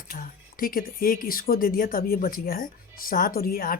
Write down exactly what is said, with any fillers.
था, ठीक है। तो एक इसको दे दिया तब ये बच गया है सात और ये आठ